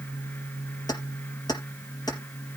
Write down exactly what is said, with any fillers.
(no speech)